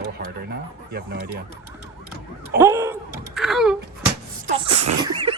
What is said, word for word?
A little harder now? You have no idea. Oh! Stop!